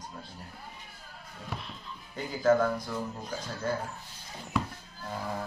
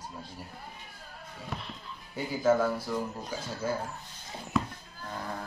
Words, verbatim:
sebagainya. Oke, kita langsung buka saja ya. Nah,